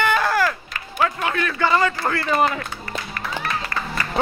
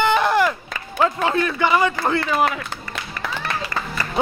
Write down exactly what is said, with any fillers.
trophy गरम है trophy दे वाले